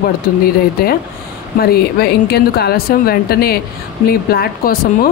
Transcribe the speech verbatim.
పడుతుంది ఇదైతే మరి ఇంకెందుకు ఆలస్యం వెంటనే మీ ప్లాట్ కోసము